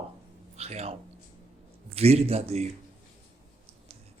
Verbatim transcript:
real, verdadeiro.